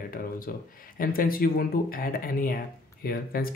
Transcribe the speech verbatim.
later also. And friends, you want to add any app here, friends,